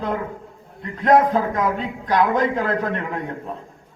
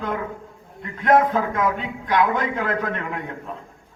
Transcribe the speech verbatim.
तर तिथल्या सरकारने कारवाई करायचा निर्णय घेतला.